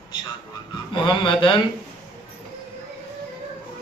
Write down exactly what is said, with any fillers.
Mohammedan